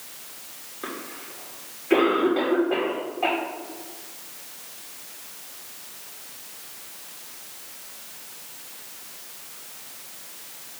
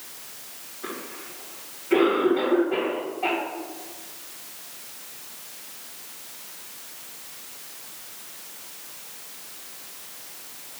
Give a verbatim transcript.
(no speech)